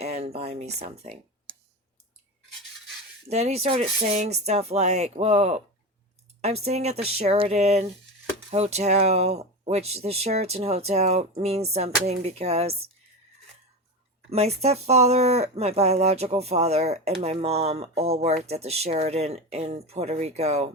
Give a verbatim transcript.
and buy me something. Then he started saying stuff like, well, I'm staying at the Sheraton Hotel, which the Sheraton Hotel means something because my stepfather, my biological father, and my mom all worked at the Sheraton in Puerto Rico.